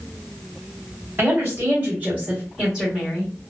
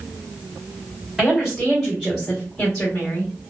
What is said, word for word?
I understand you, Joseph, answered Mary.